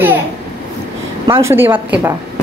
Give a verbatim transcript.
মাংস দিয়ে ভাত খেবা।